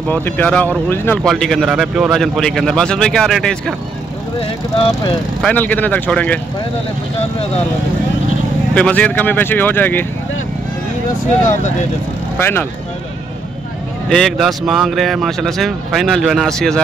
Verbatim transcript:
बहुत ही प्यारा और ओरिजिनल क्वालिटी के अंदर आ रहा है, प्योर राजनपुरी के अंदर। बासित भाई क्या रेट है इसका? फाइनल कितने तक छोड़ेंगे? फाइनल है पचानवे हज़ार। फिर मजीद कमी पेशी हो जाएगी? फाइनल एक दस मांग रहे हैं माशाल्लाह से, फाइनल जो है ना अस्सी हज़ार